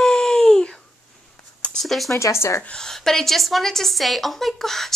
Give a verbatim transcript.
Yay! So there's my dresser. But I just wanted to say, oh my gosh,